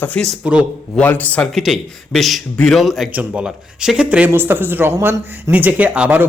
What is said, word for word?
মুস্তাফিজ পুরো ওয়ার্ল্ড সার্কিটেই বেশ বিরল একজন বলার। সেক্ষেত্রে মুস্তাফিজুর রহমান নিজেকে আবারও